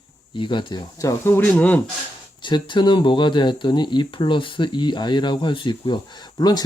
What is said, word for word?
이가 돼요. 자, 그럼 우리는 Z는 뭐가 돼 했더니 이 플러스 이 아이라고 할 수 있고요. 물론